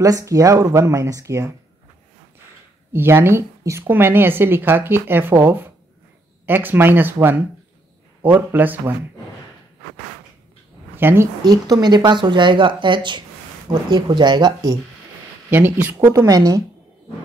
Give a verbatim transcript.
plus किया और one minus किया, यानी इसको मैंने ऐसे लिखा कि F of x minus one और प्लस वन, यानी एक तो मेरे पास हो जाएगा एच और एक हो जाएगा ए, यानी इसको तो मैंने